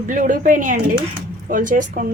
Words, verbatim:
గుడ్లు ఉడికిపోయినాయండి, వాళ్ళు చేసుకోండి.